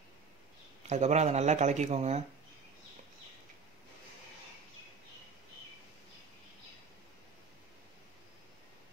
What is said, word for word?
அதுக்கப்புறம் அதை நல்லா கலக்கிக்கோங்க.